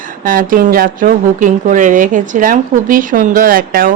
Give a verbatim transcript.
তিন রাত্র বুকিং করে রেখেছিলাম। খুবই সুন্দর একটা